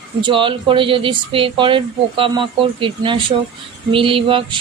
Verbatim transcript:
জল করে যদি স্প্রে করেন পোকামাকড়, কীটনাশক, মিলিবাগ